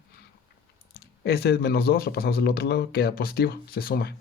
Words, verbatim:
Este es menos dos, lo pasamos del otro lado, queda positivo, se suma.